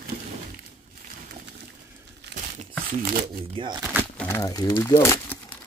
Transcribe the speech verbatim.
Let's see what we got. All right, here we go.